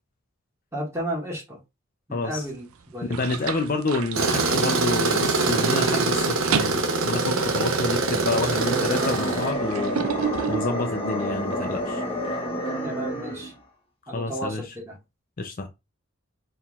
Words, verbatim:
طب تمام قشطة. خلاص نتقابل نبقى غالبا. نتقابل برضو ون... برضو ندينا لحد الصبح يعني ناخد خطوات ونكتب بقى واحد اتنين تلاتة مع بعض و... ونظبط الدنيا يعني متقلقش. تمام ماشي، على خلاص يا تواصل باشا، كده. قشطة.